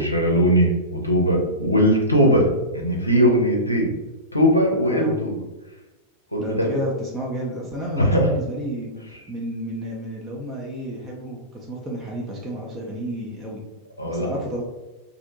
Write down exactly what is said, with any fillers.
شغلوني وتوبة والتوبة، يعني في أغنيتين توبة وإيه اه وتوبة. خد ده انت بالك. كده بتسمعه جامد. اصل انا العصام بالنسبه لي من من من اللي هم ايه يحبوا ام كلثوم اكتر من حليم، فعشان كده ما اعرفش اغانيه قوي. اه بس لا، عارفه طبعا.